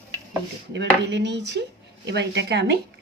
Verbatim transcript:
এই দেখুন এবার বেলে নিয়েছি। এবার এটাকে আমি